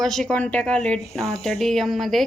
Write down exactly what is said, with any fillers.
अशी कॉन्टॅक्ट आले त्या डी एममध्ये